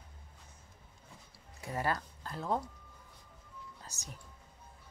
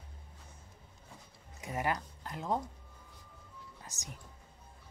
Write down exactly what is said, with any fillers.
Quedará algo así.